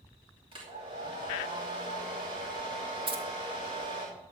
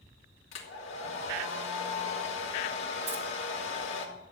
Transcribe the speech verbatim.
(no speech)